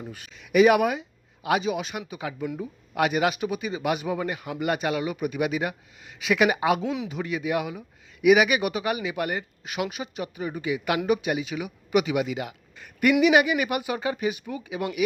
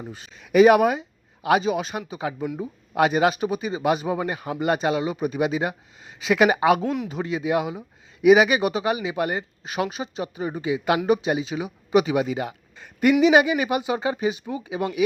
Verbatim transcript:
মানুষ। এই আবহে আজও অশান্ত কাঠমান্ডু। আজ রাষ্ট্রপতির বাসভবনে হামলা চালালো প্রতিবাদীরা, সেখানে আগুন ধরিয়ে দেওয়া হলো। এর আগে গতকাল নেপালের সংসদ চত্বরে ঢুকে তাণ্ডব চালিয়েছিল প্রতিবাদীরা। তিন দিন আগে নেপাল সরকার ফেসবুক এবং